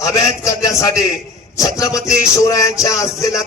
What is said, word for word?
अभ्यास करण्यासाठी छत्रपती शिवरायांच्या असलेल्या